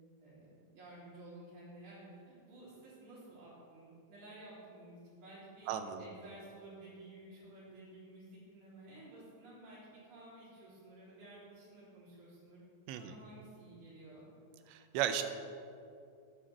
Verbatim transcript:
Kesinlikle. Yardımcı oldun kendine. Yani, bu stresi nasıl attın? Neler yaptın bunun için? Belki bir, işte, Anladım. egzersiz olabilir, bir yürüyüş olabilir, bir müzik dinleme. En basitinden belki bir kahve içiyorsundur ya da bir arkadaşınla konuşuyorsundur. Hı hı. Sana hangisi iyi geliyor? Ya, iş